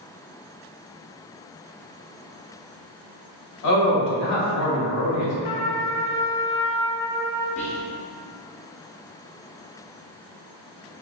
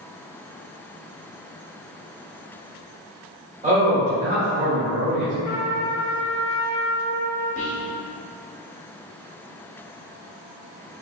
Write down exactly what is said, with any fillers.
Oh, do not form an erroneous opinion.